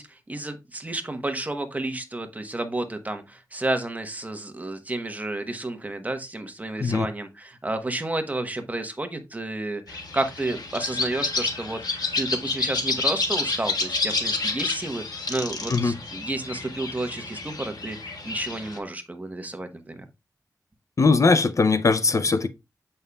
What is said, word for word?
из-за слишком большого количества, то есть работы там, связанной с з теми же рисунками, да, с тем с твоим Мгм. рисованием. А, почему это вообще происходит? И как ты осознаешь то, что вот ты, допустим, щас не просто устал, то есть у тя, в принципе, есть силы, но вот Мгм. есть наступил творческий ступор, и ты ничего не можешь как бы нарисовать, например? Ну, знаешь, это, мне кажется, всё-таки